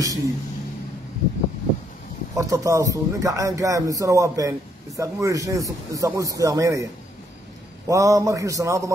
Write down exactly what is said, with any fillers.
horta taasu ninka caanka aaminsana waa been isaaqmu heshiis isaaqu isqiyaamaynaya waa markii sanaadu